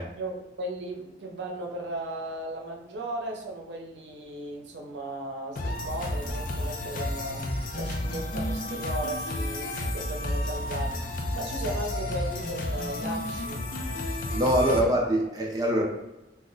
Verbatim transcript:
Quelli che vanno per la, la maggiore sono quelli, insomma, slipponi, con la posteriore che vengono tagliati. Ma ci sono anche quelli con ghiacci. No, allora guardi, eh, allora